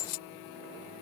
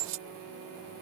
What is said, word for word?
(no speech)